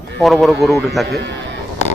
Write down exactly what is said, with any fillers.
বড় বড় গরু উঠে থাকে।